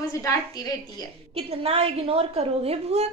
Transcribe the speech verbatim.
मुझे डांटती रहती है। कितना इग्नोर करोगे बुआ